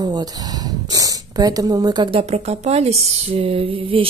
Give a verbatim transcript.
Вот. Поэтому мы, когда прокопались, вещи